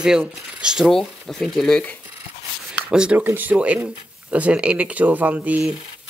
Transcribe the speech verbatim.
Veel stro, dat vindt hij leuk. Maar ze er ook in stro in. Dat zijn eigenlijk zo van die